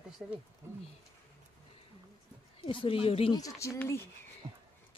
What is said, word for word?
त्यसरी यसरी यो रिङ चिल्ली